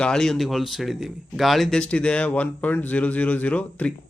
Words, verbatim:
ಗಾಳಿಯೊಂದಿಗೆ ಹೋಲಿಸಿ ಹೇಳಿದ್ದೀವಿ. ಗಾಳಿದು ಎಷ್ಟಿದೆ, one point zero zero zero three